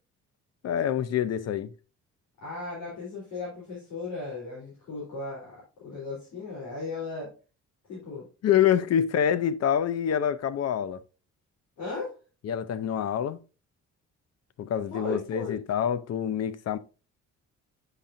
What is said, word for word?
É, uns dias desses aí. Ah, na terça-feira a professora, a gente colocou a- o negocinho, aí ela, tipo, E ela que fede e tal, e ela acabou a aula. hã? E ela terminou a aula, por causa de Foi, vocês e foi. tal, tu meio que sabe.